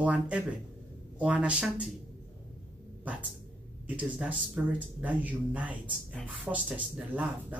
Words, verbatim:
or an Ebe or an Ashanti, but it is that spirit that unites and fosters the love that